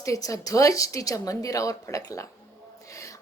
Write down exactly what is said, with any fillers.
तिचा ध्वज तिच्या मंदिरावर फडकला